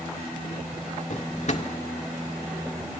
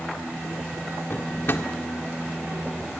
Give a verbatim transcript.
(no speech)